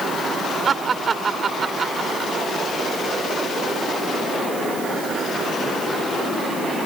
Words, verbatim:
(no speech)